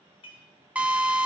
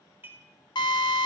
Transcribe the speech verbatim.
(no speech)